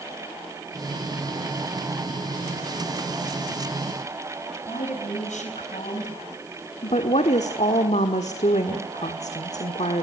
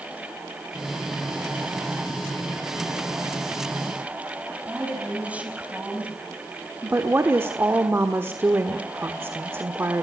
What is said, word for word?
But what is all Mama's doing, Constance inquired